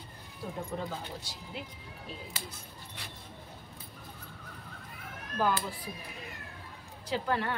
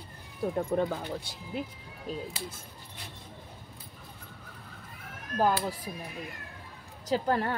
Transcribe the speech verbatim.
తోటకూర బాగా వచ్చింది. ఇక తీసుకో బాగా వస్తుందండి చెప్పనా.